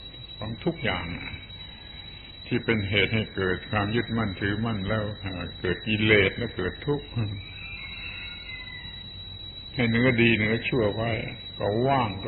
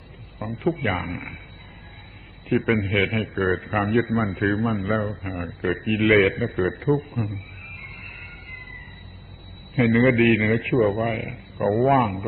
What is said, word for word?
ของทุกอย่างที่เป็นเหตุให้เกิดความยึดมั่นถือมั่นแล้วเกิดกิเลสแล้วเกิดทุกข์ให้เนื้อดีเนื้อชั่วไว้ก็ว่าง